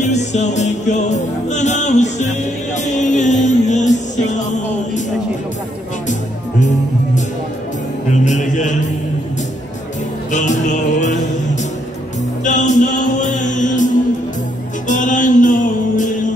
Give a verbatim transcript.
You saw me go, and I was singing this song. Come in again, don't know when, don't know when, but I know